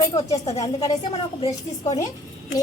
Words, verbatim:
వచ్చేస్తుంది. అందుకనేసి మనం ఒక బ్రష్ తీసుకొని